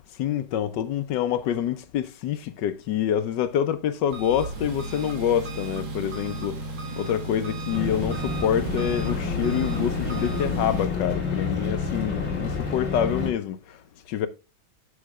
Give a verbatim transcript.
Sim, então, todo mundo tem uma coisa muito específica que às vezes até outra pessoa gosta e você não gosta, né? Por exemplo, outra coisa que eu não suporto é o cheiro e o gosto de beterraba, cara. Pra mim é assim, insuportável mesmo. Se tiver